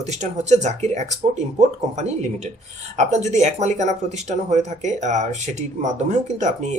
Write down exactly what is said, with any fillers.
প্রতিষ্ঠান হচ্ছে Zakir export import company limited. আপনার যদি এক মালিকানা প্রতিষ্ঠানও হয়ে থাকে সেটির মাধ্যমেও কিন্তু আপনি